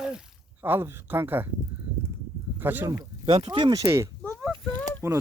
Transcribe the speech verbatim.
Al kanka. Kaçırma. Ben tutayım mı şeyi?